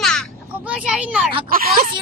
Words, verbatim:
Ako po si Rinor. Ako po si